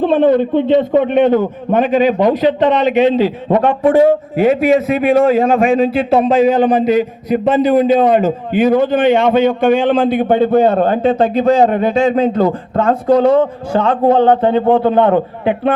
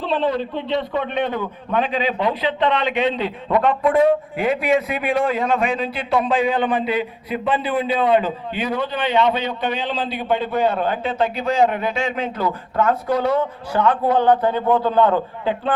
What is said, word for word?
మనం రిక్రూట్ చేసుకోవట్లేదు. మనకి రేపు భవిష్యత్ తరాలకి ఏంది? ఒకప్పుడు ఏపీఎస్సీబీలో ఎనభై నుంచి తొంభై వేల మంది సిబ్బంది ఉండేవాళ్ళు. ఈ రోజున యాభై ఒక్క వేల మందికి పడిపోయారు, అంటే తగ్గిపోయారు. రిటైర్మెంట్లు ట్రాన్స్కోలో షాక్ వల్ల చనిపోతున్నారు. టెక్నాలజీ